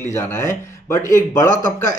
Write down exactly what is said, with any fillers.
जाना है, बट एक बड़ा तबका